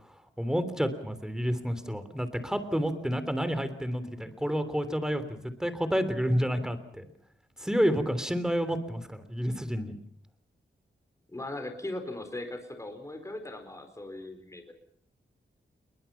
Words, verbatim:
思っちゃってますよ、イギリスの人は。だってカップ持って中何入ってんのって聞いたら、これは紅茶だよって絶対答えてくるんじゃないかって。強い僕は信頼を持ってますから、イギリス人に。まあなんか貴族の生活とか思い浮かべたらまあそういうイメージだけど。